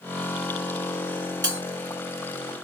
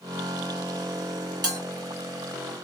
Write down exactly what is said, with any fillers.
(no speech)